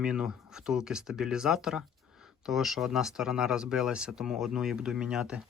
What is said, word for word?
Міну втулки стабілізатора, тому що одна сторона розбилася, тому одну її буду міняти.